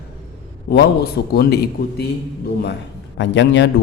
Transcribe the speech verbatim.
Wawu sukun diikuti domah, panjangnya dua